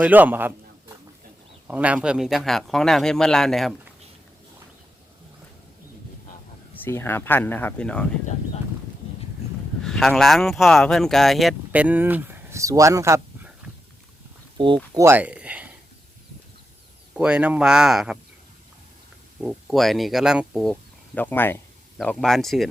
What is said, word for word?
โดยร่วมบ่ครับห้องน้ำเพิ่มอีกต่างหากห้องน้ำเพิ่มเมื่อไรเนี่ยครับสี่ห้าพันนะครับพี่น้องข้างหลังพ่อเพิ่นก็เฮ็ดเป็นสวนครับปลูกกล้วยกล้วยน้ำว้าครับปลูกกล้วยนี่กำลังปลูกดอกไม้ดอกบานชื่น